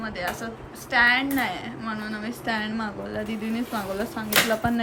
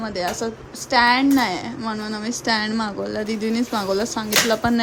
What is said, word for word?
मध्ये असं स्टँड नाही म्हणून आम्ही स्टँड मागवलं. दीदीनेच मागवलं, सांगितलं पण नाही.